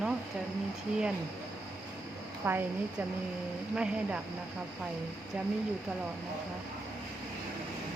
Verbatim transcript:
เนาะจะมีเทียนไฟนี้จะมีไม่ให้ดับนะคะไฟจะมีอยู่ตลอดนะคะ